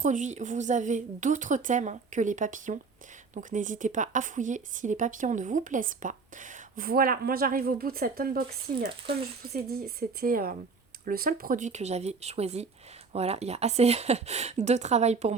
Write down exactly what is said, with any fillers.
produit vous avez d'autres thèmes hein, que les papillons. Donc n'hésitez pas à fouiller si les papillons ne vous plaisent pas. Voilà, moi j'arrive au bout de cet unboxing. Comme je vous ai dit, c'était euh, le seul produit que j'avais choisi. Voilà, il y a assez de travail pour moi.